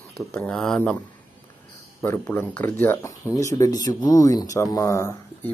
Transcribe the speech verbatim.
Satu tengah enam baru pulang kerja. Ini sudah disuguhin sama